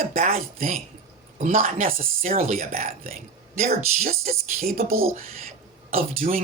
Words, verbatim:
a bad thing. Well, not necessarily a bad thing. They're just as capable of doing